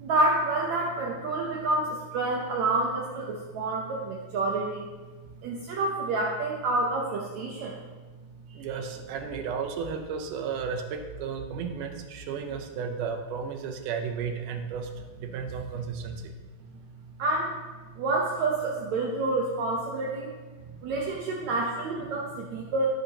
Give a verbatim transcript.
That well, that control becomes strength, allowing us to respond with maturity instead of reacting out of frustration. Yes, and it also helps us uh, respect uh, commitments, showing us that the promises carry weight and trust depends on consistency. And once trust is built through responsibility, relationship naturally becomes deeper